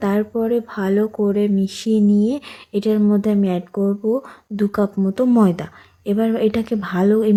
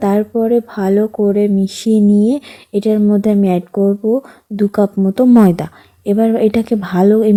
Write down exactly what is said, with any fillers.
তারপরে ভালো করে মিশিয়ে নিয়ে এটার মধ্যে আমি অ্যাড করব দু কাপ মতো ময়দা। এবার এটাকে ভালো